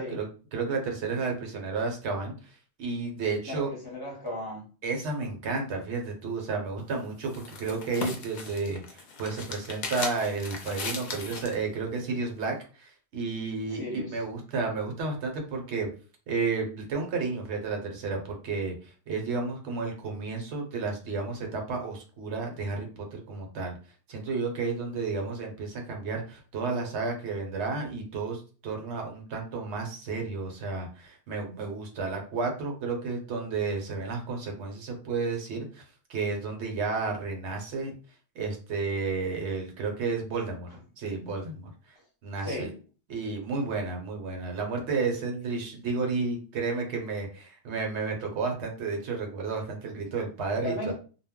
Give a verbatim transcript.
Creo, creo que la tercera es la del prisionero de Azkaban. Y de El hecho, prisionero de Azkaban. esa me encanta, fíjate tú, o sea, me gusta mucho porque creo que ahí es donde pues se presenta el padrino, pero yo sé- eh, creo que es Sirius Black y, y me Sirius. gusta, me gusta bastante porque eh, le tengo un cariño, fíjate, a la tercera, porque es, digamos, como el comienzo de las, digamos, etapa oscura de Harry Potter como tal. Siento yo que ahí es donde, digamos, empieza a cambiar toda la saga que vendrá y todo se torna un tanto más serio, o sea. Me, me gusta. La cuatro creo que es donde se ven las consecuencias, se puede decir, que es donde ya renace, este, el- creo que es Voldemort. Sí, Voldemort. Nace. Sí. Y muy buena, muy buena. La muerte de Cedric Diggory, créeme que me, me, me, me tocó bastante. De hecho, recuerdo bastante el grito del padre y Créeme, todo.